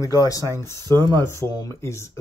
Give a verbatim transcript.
The guy saying thermoform is